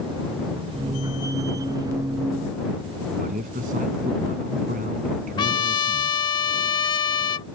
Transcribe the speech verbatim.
Notice the soft footprint on the ground and return to routine.